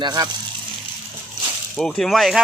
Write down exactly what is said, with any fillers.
นะครับปลูกทิ้งไว้ครับ